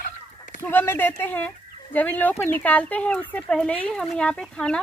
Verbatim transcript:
सुबह में देते हैं। जब इन लोगों को निकालते हैं उससे पहले ही हम यहाँ पे खाना